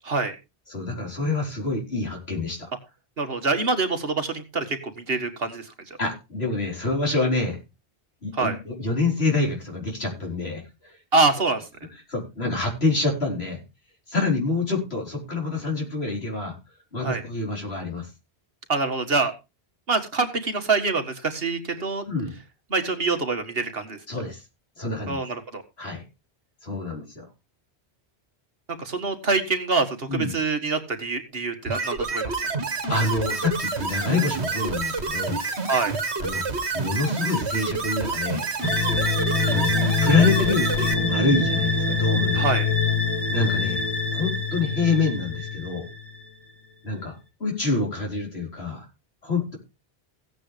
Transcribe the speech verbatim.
はい。そう、だからそれはすごいいい発見でした。あ、なるほど。じゃあ、今でもその場所に行ったら結構見れる感じですかね、じゃあ。あ、でもね、その場所はね、いはい。よよねんせい大学とかできちゃったんで、ああ、そうなんすね。そう、なんか発展しちゃったんで、さらにもうちょっと、そっからまたさんじゅっぷんぐらい行けば、またそはい。ういう場所があります。あ、なるほど。じゃあ、まあ、完璧の再現は難しいけど、うん。ま、一応見ようと思えば見れる感じですね、じゃそうです。そんな感じあ。ああ、なです。るほど。はい。そうなんですよ。なんかその体験が、その特うん。別になった理由理由ってななんだと思いますか？あの、さっき言った流れ星もそうなんですけど、はい。あの、ものすごい静寂の中で、あの、振られてみると結構丸いじゃないですか、ドームが。はい。なんかね、ほんとに平面なんですけど、なんか宇宙を感じるというか、ほんと